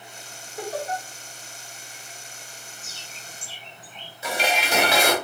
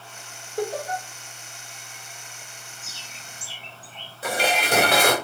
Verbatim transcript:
(no speech)